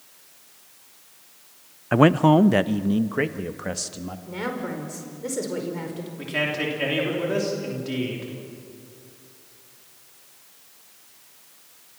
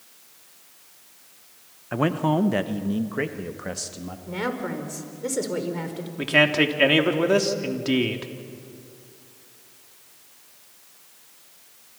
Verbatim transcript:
I went home that evening greatly oppressed in my... Now, Prince, this is what you have to do. We can't take any of it with us? Indeed.